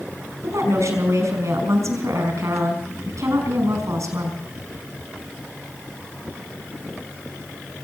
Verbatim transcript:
Put that notion away from you once and forever, Carolyn. It cannot be a more false one.